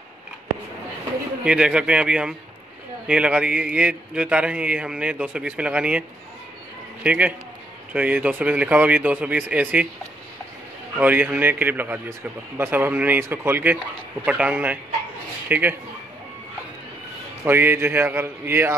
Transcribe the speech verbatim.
ये देख सकते हैं अभी हम ये लगा दिए। ये जो तारें हैं ये हमने दो सौ बीस में लगानी है, ठीक है। तो ये दो सौ बीस लिखा हुआ, ये दो सौ बीस एसी, और ये हमने क्लिप लगा दी इसके ऊपर। बस अब हमने इसको खोल के ऊपर टांगना है, ठीक है। और ये जो है अगर ये